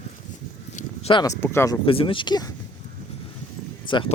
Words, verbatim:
Ще раз покажу вказівнички. Це хто